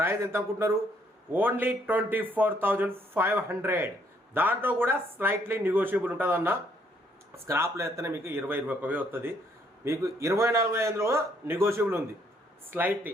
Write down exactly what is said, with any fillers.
Price ఎంత అనుకుంటున్నారు? Only twenty four thousand five hundred. దాంట్లో కూడా స్లైట్లీ నెగోషియబుల్ ఉంటుంది అన్న. స్క్రాప్లో ఎత్తనే మీకు ఇరవై ఇరవై ఒకవే వస్తుంది. మీకు ఇరవై నాలుగు ఐదులో నెగోషియబుల్ ఉంది స్లైట్లీ.